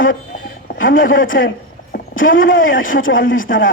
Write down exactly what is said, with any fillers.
হামলা করেছেন জরিমানায় একশো চুয়াল্লিশ ধারা